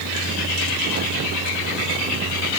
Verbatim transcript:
(no speech)